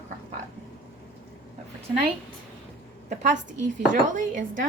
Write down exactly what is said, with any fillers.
crock pot. But for tonight, the pasta e fagioli is done.